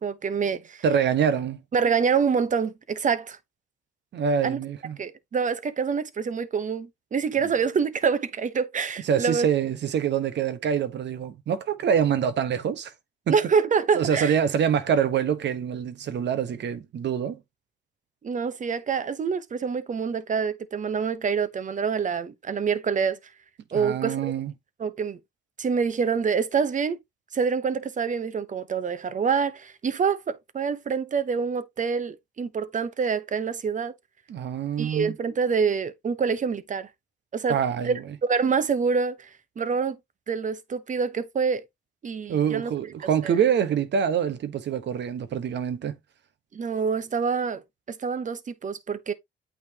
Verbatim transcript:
como que me, Te regañaron. me regañaron un montón, exacto. Ah, Ay, no, mi hijo. que, no, es que acá es una expresión muy común. Ni siquiera sabía dónde quedaba el Cairo. O sea, La sí verdad. sé, sí sé que dónde queda el Cairo, pero digo, no creo que la hayan mandado tan lejos. O sea, sería, sería más caro el vuelo que el, el celular, así que dudo. No, sí, acá es una expresión muy común de acá, de que te mandaron al Cairo, te mandaron a la, a la miércoles, o cosas así, Ah, o que sí me dijeron de, ¿estás bien? Se dieron cuenta que estaba bien, me dijeron, ¿cómo te vas a dejar robar? Y fue, a fr- fue al frente de un hotel importante acá en la ciudad y ah, al frente de un colegio militar. O sea, ay, era el güey. lugar más seguro, me robaron de lo estúpido que fue y yo Uh, no sabía ju- qué Con que hacer. hubieras gritado, el tipo se iba corriendo prácticamente. No, estaba, estaban dos tipos, porque